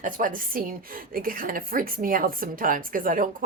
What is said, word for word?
That's why the scene, it kind of freaks me out sometimes, because I don't quite